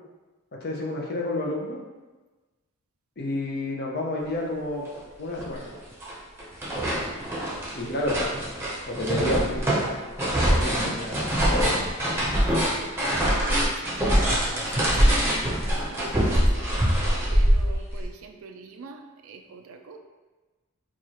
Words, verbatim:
¿cachai? Hacemos una gira con los alumnos y nos vamos hoy día como una semana. Y claro, porque por ejemplo, Lima es otra cosa.